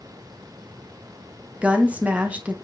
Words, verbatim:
Gun smashed